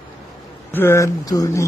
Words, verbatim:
Brandon